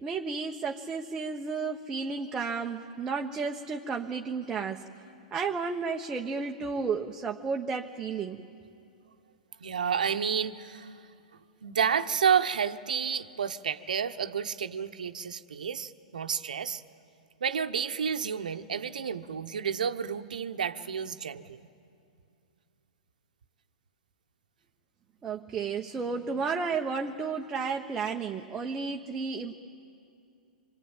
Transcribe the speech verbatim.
Maybe success is uh, feeling calm, not just uh, completing tasks. I want my schedule to support that feeling. Yeah, I mean, that's a healthy perspective. A good schedule creates a space, not stress. When your day feels human, everything improves. You deserve a routine that feels gentle. Okay, so tomorrow I want to try planning only three